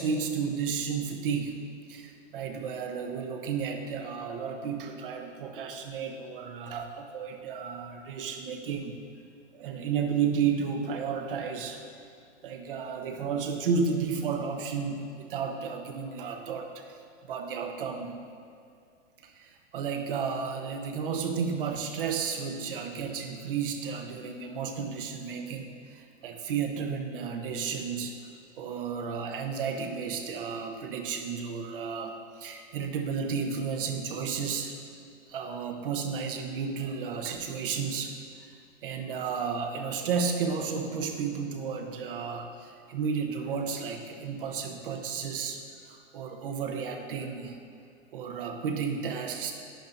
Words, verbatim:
leads to decision fatigue, right? Where uh, we're looking at uh, a lot of people try to procrastinate or uh, avoid uh, decision making, an inability to prioritize. Like uh, they can also choose the default option without uh, giving uh, thought about the outcome. Or like uh, they they can also think about stress, which uh, gets increased uh, during emotional decision making, like fear-driven uh, decisions or uh, anxiety-based uh, predictions or uh, irritability influencing choices, uh, personalizing neutral uh, situations, and uh, you know stress can also push people toward uh, immediate rewards like impulsive purchases or overreacting or uh, quitting tasks